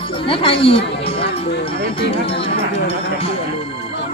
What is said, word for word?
แล้วใครอีก